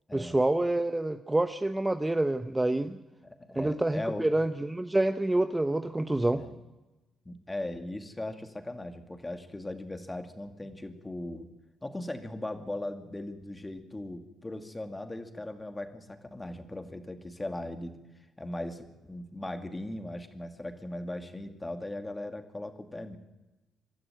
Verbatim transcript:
O pessoal é coxa ele na madeira mesmo. Daí, quando ele tá É, o, recuperando de uma, ele já entra em outra, outra contusão. é isso que eu acho sacanagem, porque acho que os adversários não têm, tipo. Não conseguem roubar a bola dele do jeito profissional, daí os caras vão vai com sacanagem. Aproveita que, sei lá, ele é mais magrinho, acho que mais fraquinho, mais baixinho e tal, daí a galera coloca o pé.